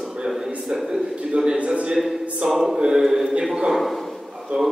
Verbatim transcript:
Pojawienie niestety, kiedy organizacje są niepokorne. A to